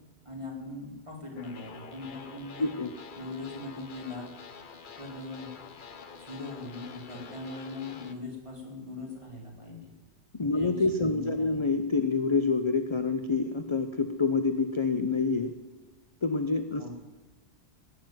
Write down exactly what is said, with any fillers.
आणि आपण प्रॉफिटमध्ये आपण विकू ड्युरेजमध्ये गेला तर झिरो होईल, तर त्यामुळे मग ड्युरेजपासून दूरच राहायला पाहिजे. मला ते त्याच्यापासून दूर समजायला राहायला नाही ते लिव्हरेज वगैरे कारण की आता क्रिप्टोमध्ये मी काही नाहीये. तर म्हणजे हो. असं